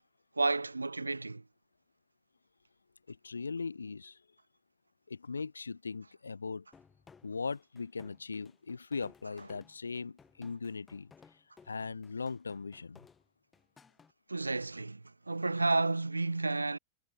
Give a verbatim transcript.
quite motivating. It really is. It makes you think about what we can achieve if we apply that same ingenuity and long term vision. Precisely. Or perhaps we can